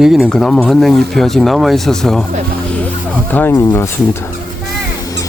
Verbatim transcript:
여기는 그나마 헌냉잎이 아직 남아있어서 다행인 것 같습니다.